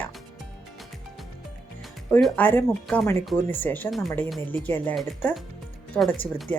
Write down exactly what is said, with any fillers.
ഒരു അര മുക്കാൽ മണിക്കൂറിന് ശേഷം നമ്മുടെ ഈ നെല്ലിക്ക എല്ലാം എടുത്ത് തുടച്ച് വൃത്തിയാക്കി